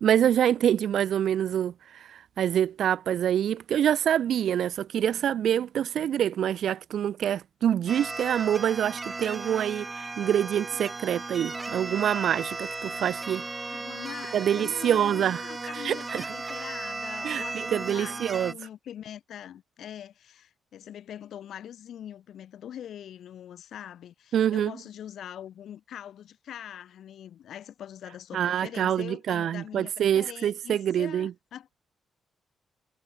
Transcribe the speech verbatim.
Mas eu já entendi mais ou menos o- as etapas aí, porque eu já sabia, né? Só queria saber o teu segredo, mas já que tu não quer, tu diz que é amor, mas eu acho que tem algum aí ingrediente secreto aí, alguma mágica que tu faz que fica deliciosa, fica Um delicioso. alhozinho, pimenta, é, eh, você me perguntou um alhozinho, pimenta do reino, sabe. Eu Uhum. gosto de usar algum caldo de carne, aí você pode usar da sua Ah, preferência, caldo de eu tenho da carne. Pode minha ser esse que seja o segredo, preferência. hein?